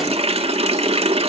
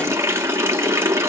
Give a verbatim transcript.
(no speech)